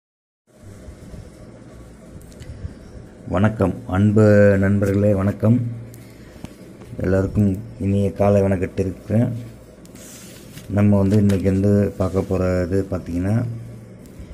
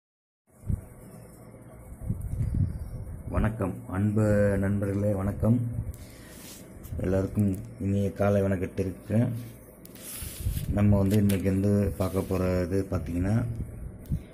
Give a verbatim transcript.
வணக்கம் அன்பு நண்பர்களே, வணக்கம். எல்லாருக்கும் இனிய காலை வணக்கத்திற்கு. நம்ம வந்து இன்றைக்கி வந்து பார்க்க போகிறது பார்த்திங்கன்னா